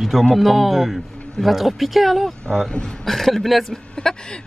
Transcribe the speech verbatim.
Il doit m'en prendre deux. Il va te repiquer alors. Ah. Le